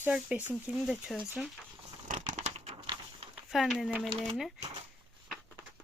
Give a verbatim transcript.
dört beşinkini de çözdüm. Fen denemelerini.